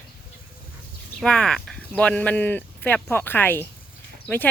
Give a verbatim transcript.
ว่าบอลมันแฟบเพราะไข่ไม่ใช่